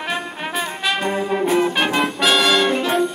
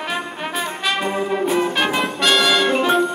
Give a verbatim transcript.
(no speech)